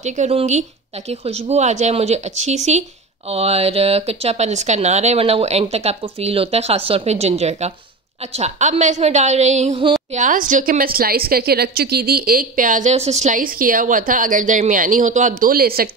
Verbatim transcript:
करूँगी ताकि खुशबू आ जाए मुझे अच्छी सी और कच्चापन इसका ना रहे, वरना वो एंड तक आपको फील होता है, ख़ासतौर पे जिंजर का। अच्छा, अब मैं इसमें डाल रही हूँ प्याज, जो कि मैं स्लाइस करके रख चुकी थी। एक प्याज है, उसे स्लाइस किया हुआ था, अगर दरमियानी हो तो आप दो ले सकते